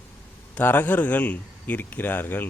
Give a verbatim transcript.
தரகர்கள் இருக்கிறார்கள்.